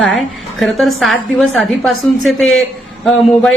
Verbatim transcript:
खरं तर सात दिवस आधीपासूनचे ते मोबाईल